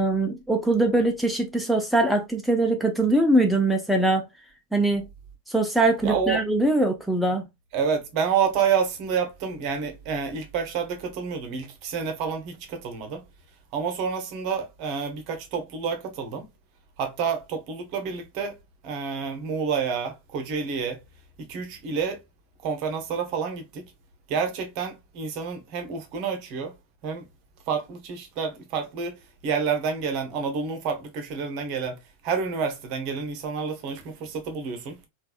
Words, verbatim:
Okulda böyle çeşitli sosyal aktivitelere katılıyor muydun mesela? Hani sosyal Ya kulüpler o oluyor ya okulda. evet, ben o hatayı aslında yaptım. Yani e, ilk başlarda katılmıyordum. İlk iki sene falan hiç katılmadım. Ama sonrasında e, birkaç topluluğa katıldım. Hatta toplulukla birlikte e, Muğla'ya, Kocaeli'ye iki üç ile konferanslara falan gittik. Gerçekten insanın hem ufkunu açıyor hem farklı çeşitler, farklı yerlerden gelen, Anadolu'nun farklı köşelerinden gelen, her üniversiteden gelen insanlarla tanışma fırsatı buluyorsun.